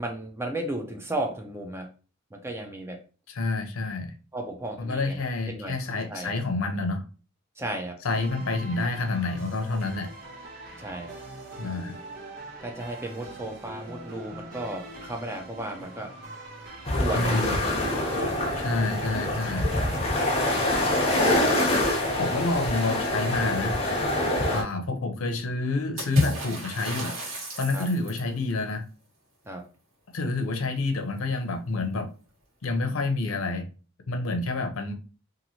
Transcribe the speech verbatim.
มัน มันไม่ดูถึงซอกถึงมุมอะ มันก็ยังมีแบบ ใช่ ข้อบกพร่องๆ มันกตรงน็ี้ได้แค่ นิดหแนค่่อยใไซซ์ ไซซ์ขๆ องมันอะเนาะ ใช่ครับ ไซซ์มันไปถึงได้ขนาดไหน มันก็เท่านั้นแหละ ใช่ครับ อา ถ้าจะให้ไปมุดโซฟา มุดรู มันก็เข้าไม่ได้ เพราะว่ามันก็ ใช่ ๆ ๆ ผมก็ลองใช้มานะ อ่า ผม ผมเคยชื้อ ซื้อแบบถุงใช้อยู่อะ ตอนนั้นกคร็ับ ถือว่าใช้ดีแล้วนะ ครับ ถือ ถือว่าใช้ดี แต่มันก็ยังแบบ เหมือนแบบยังไม่ค่อยมีอะไร มันเหมือนแค่แบบมัน